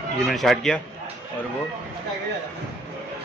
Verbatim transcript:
ये मैंने स्टार्ट किया और वो